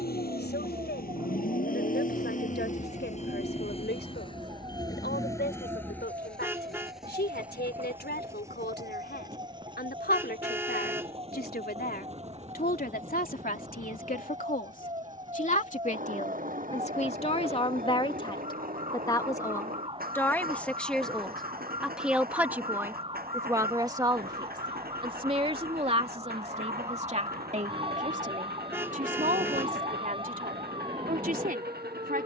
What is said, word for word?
So thin that it looked like a dirty skin purse full of loose books, and all the business of the book came back to me. She had taken a dreadful cold in her head, and the poplar tree fire, just over there, told her that sassafras tea is good for colds. She laughed a great deal and squeezed Dorry's arm very tight, but that was all. Dorry was six years old, a pale, pudgy boy with rather a solemn face, and smears of molasses on the sleeve of his jacket lay close to me. Two small voices began to talk, or to sing, for I